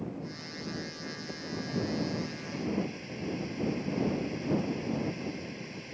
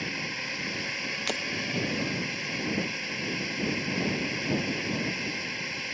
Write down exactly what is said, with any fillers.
(no speech)